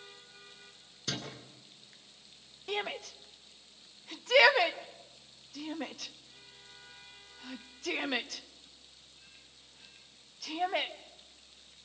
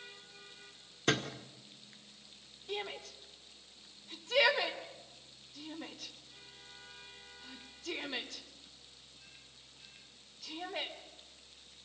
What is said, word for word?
Damn it! Damn it! Damn it! Damn it! Damn it!